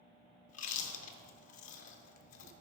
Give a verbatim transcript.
(no speech)